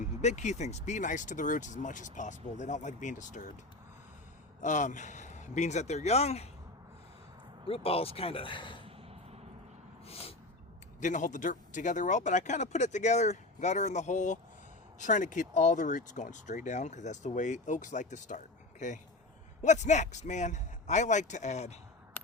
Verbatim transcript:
Big key things. Be nice to the roots as much as possible. They don't like being disturbed. Um, beans that they're young, root balls kind of didn't hold the dirt together well, but I kind of put it together, got her in the hole, trying to keep all the roots going straight down because that's the way oaks like to start. Okay, what's next, man? I like to add